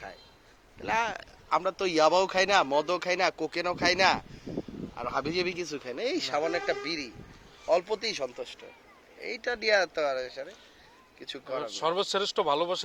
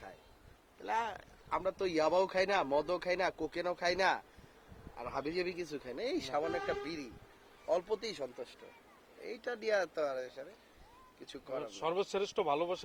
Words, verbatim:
খায়। তাহলে আমরা তো ইয়াবাও খাই না, মদও খাই না, কোকেনও খাই না, আর হাবিজাবি কিছু খাই না, এই সামান্য একটা বিড়ি অল্পতেই সন্তুষ্ট। এইটা দিয়ে তো আর কিছু করার। সর্বশ্রেষ্ঠ ভালোবাসা